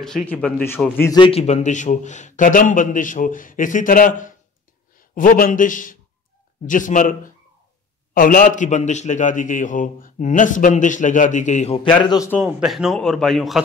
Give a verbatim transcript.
Military की बंदिश हो, वीज़े की बंदिश हो, कदम बंदिश हो, इसी तरह वो बंदिश जिस पर औलाद की बंदिश लगा दी गई हो, नस बंदिश लगा दी गई हो। प्यारे दोस्तों, बहनों और भाइयों,